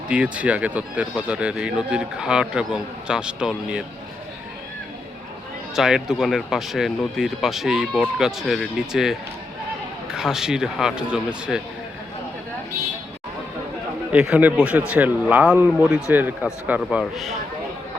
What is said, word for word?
দিয়েছি আগে তত্ত্বের বাজারের এই নদীর ঘাট এবং চা স্টল নিয়ে। চায়ের দোকানের পাশে নদীর পাশেই বট গাছের নিচে খাসির হাট জমেছে। এখানে বসেছে লাল মরিচের কাজ কারবার।